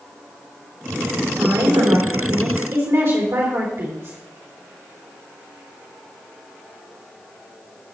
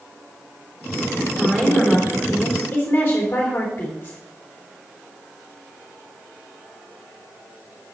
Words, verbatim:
My velocity is measured by heartbeats.